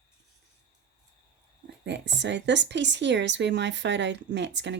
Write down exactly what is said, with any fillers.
Like that. So this piece here is where my photo mat's going to